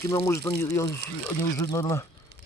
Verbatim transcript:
Kina może to nie, ja, ja już na